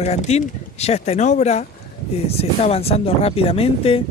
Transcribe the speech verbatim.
Bergantín ya está en obra, eh, se está avanzando rápidamente.